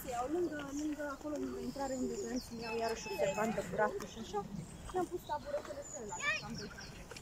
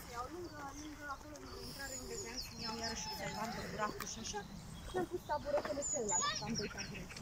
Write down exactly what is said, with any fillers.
Iau lângă, lângă acolo unde intrare unde vreau să-mi iau iarăși observant de brațul și așa. Și am pus taburetele celelalte, am doi taburete.